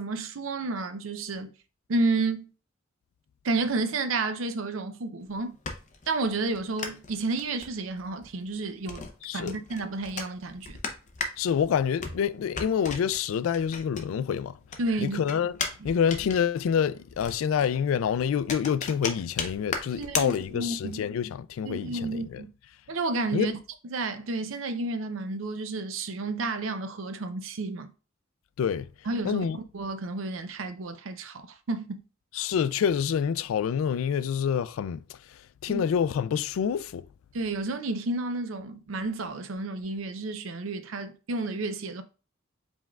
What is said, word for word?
怎么说呢？就是，嗯，感觉可能现在大家追求一种复古风，但我觉得有时候以前的音乐确实也很好听，就是有反正是跟现在不太一样的感觉。是我感觉对对，因为我觉得时代就是一个轮回嘛。你对可能你可能听着听着呃现在的音乐，然后呢又又又听回以前的音乐，就是对到了一个时间又想听回以前的音乐。而且我感觉你现在对现在音乐它蛮多，就是使用大量的合成器嘛，对，然后有时候那你播了可能会有点太过太吵。是确实是你吵的那种音乐，就是很听着就很不舒服。对，有时候你听到那种蛮早的时候那种音乐，就是旋律，它用的乐器也都